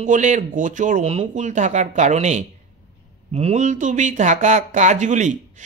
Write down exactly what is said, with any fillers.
মঙ্গলের গোচর অনুকূল থাকার কারণে মুলতুবি থাকা কাজগুলি